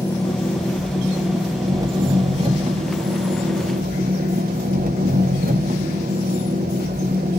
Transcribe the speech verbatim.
(no speech)